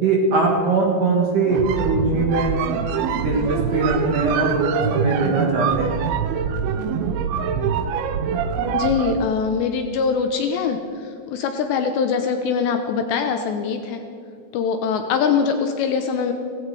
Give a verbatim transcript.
कि आप कौन-कौन सी रुचि में दिलचस्पी रखते हैं और रोज़ समय देना चाहते हैं? जी अ, मेरी जो रुचि है, वो सबसे पहले तो जैसा कि मैंने आपको बताया संगीत है। तो अ, अगर मुझे उसके लिए समय